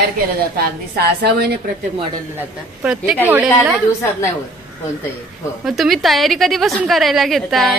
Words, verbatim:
तयार केलं जातं. अगदी सहा सहा महिने प्रत्येक मॉडेलला लागतात. प्रत्येक मॉडेलला दिवसात नाही होत कोणतंही. हो, मग तुम्ही तयारी कधीपासून करायला घेता?